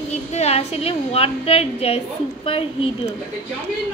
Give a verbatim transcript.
কিন্তু আসলে wonder just super hero.